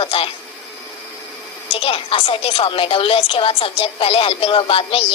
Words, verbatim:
होता है, ठीक है। असर्टिव फॉर्म में डब्ल्यू एच के बाद सब्जेक्ट पहले, हेल्पिंग वर्ब बाद में।